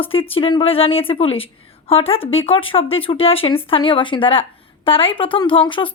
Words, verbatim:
উপস্থিত ছিলেন বলে জানিয়েছে পুলিশ। হঠাৎ বিকট শব্দে ছুটে আসেন স্থানীয় বাসিন্দারা। তারাই প্রথম ধ্বংস